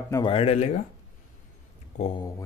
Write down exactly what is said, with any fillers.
अपना वायर डालेगा। ओ